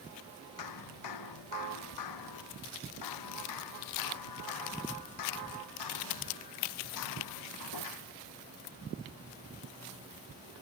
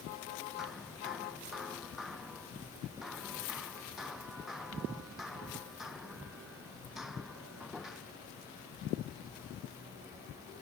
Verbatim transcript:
(no speech)